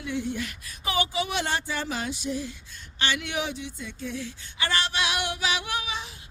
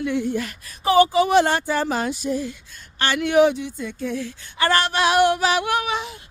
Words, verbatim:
kọ́wọ́kọ́wọ́ látà máa ń ṣe àní ojú tèké àràbà ò bá wọ́n wá.